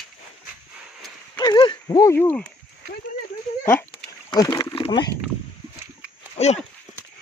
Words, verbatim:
Vô vô. Hả? Ừ, hôm nay. Ôi giời.